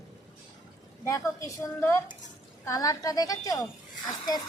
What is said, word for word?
দেখো কি সুন্দর কালারটা, দেখেছো? আস্তে আস্তে